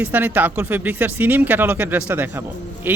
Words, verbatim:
পাকিস্তানি তাকুল ফেব্রিক্সের সিনিম ক্যাটালগের ড্রেসটা দেখাবো। এই